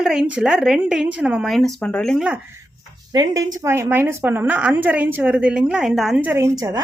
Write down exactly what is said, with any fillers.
ஏழரை இன்ச்சில் ரெண்டு இன்ச் நம்ம மைனஸ் பண்ணுறோம் இல்லைங்களா. ரெண்டு இன்ச் மை மைனஸ் பண்ணோம்னா அஞ்சரை இன்ச் வருது இல்லைங்களா. இந்த அஞ்சரை இன்ச்சை தான்